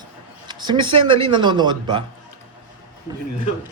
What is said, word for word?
Si Miss Senali nanonood ba? Yun lang.